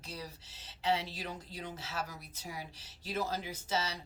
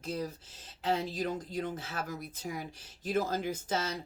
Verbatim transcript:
give and you don't you don't have in return. You don't understand